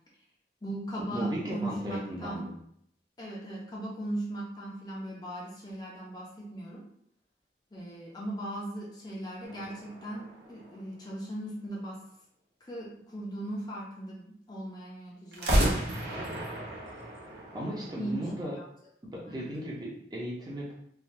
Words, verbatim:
Bu kaba Mobbing yapmam konuşmaktan gerektiğinden mi? Evet, evet, kaba konuşmaktan filan, böyle, bariz şeylerden bahsetmiyorum. Eee, ama bazı şeylerde gerçekten, ı ııı, çalışanın üstünde baskı kurduğunun farkında olmayan yöneticiler var. Ama, işte, İyi bir bunu şey da yaptığını ba dediğin söylüyor. gibi bir eğitimi